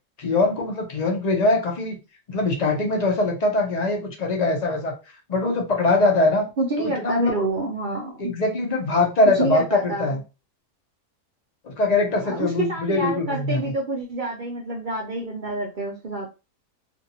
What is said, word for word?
Theon को मतलब Theon जो है काफी मतलब स्टार्टिंग में तो ऐसा लगता था कि हाँ ये कुछ करेगा ऐसा वैसा, बट वो जब पकड़ा जाता है ना मुझे तो नहीं इतना लगता फिर मतलब वो, हाँ एग्जैक्टली exactly, भागता रहता मुझे नहीं भागता लगता था। फिरता है। उसका कैरेक्टर हाँ, सच में उसके मुझे साथ मुझे यार बिल्कुल पसंद करते है। भी तो कुछ ज्यादा ही, मतलब ज्यादा ही गंदा करते हैं उसके साथ।